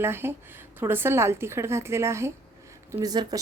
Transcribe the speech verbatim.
आहे, थोडंसं लाल तिखट घातलेलं आहे. तुम्ही जर